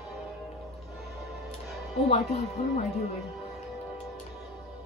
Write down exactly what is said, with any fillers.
Oh my god, what am I doing?